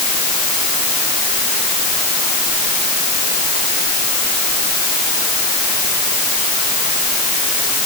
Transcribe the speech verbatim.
(no speech)